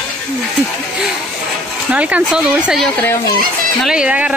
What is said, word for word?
No alcanzó Dulce, yo creo, mi. No le ayudé a agarrar.